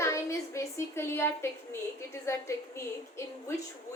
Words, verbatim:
Time is basically a technique. It is a technique in which we